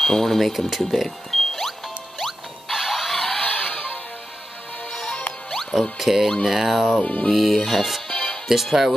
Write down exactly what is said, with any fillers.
Don't want to make them too big. Okay, now we have this part.